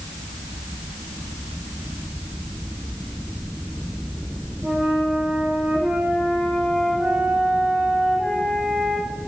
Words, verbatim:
(no speech)